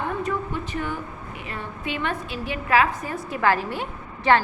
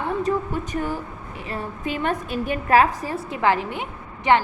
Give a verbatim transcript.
हम जो कुछ फेमस इंडियन क्राफ्ट्स हैं उसके बारे में